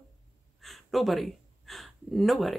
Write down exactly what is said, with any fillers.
Nobody. Nobody.